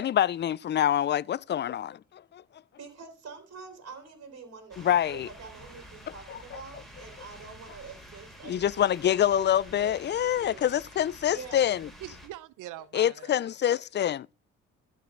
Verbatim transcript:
anybody name from now on. Like, what's going on? Because sometimes I don't even be wanting to. Right. You just want to giggle a little bit, yeah, because it's consistent. Y'all get off. It's consistent.